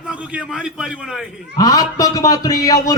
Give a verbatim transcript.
ఆత్మకు మాత్రం ఎవరు